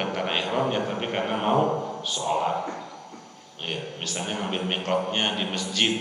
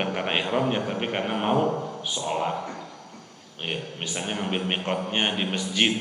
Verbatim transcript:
karena ihramnya, tapi karena mau sholat. Ya, misalnya ngambil miqatnya di masjid,